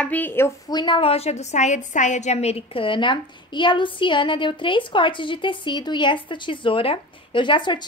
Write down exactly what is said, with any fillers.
Eu fui na loja do Saia de Saia de Americana e a Luciana deu três cortes de tecido e esta tesoura. Eu já sorteei